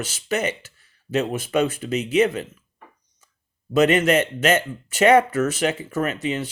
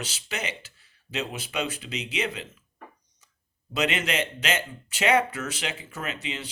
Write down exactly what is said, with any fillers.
respect that was supposed to be given. But in that, that chapter, Second Corinthians